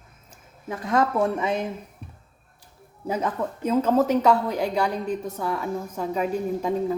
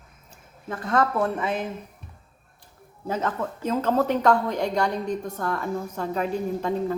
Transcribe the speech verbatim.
nakahapon ay nag ako yung kamuting kahoy ay galing dito sa ano sa garden, yung tanim ng